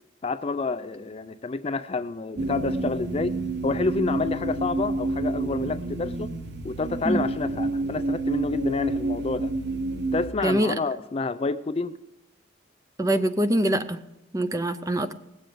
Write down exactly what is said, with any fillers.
فقعدت برضه يعني اهتميت ان انا افهم بتاع ده اشتغل ازاي. هو الحلو فيه انه عمل لي حاجه صعبه او حاجه اكبر من اللي أنا كنت دارسه، واضطريت اتعلم عشان افهمها، فانا استفدت منه جدا يعني في الموضوع ده. تسمع عن جميل. مهاره اسمها فايب كودينج؟ فايب كودينج، لا. ممكن اعرف عنه اكتر؟